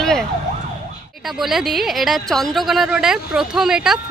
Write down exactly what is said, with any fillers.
এটা বলে দিই, এটা চন্দ্রকোনা রোডের প্রথম এটা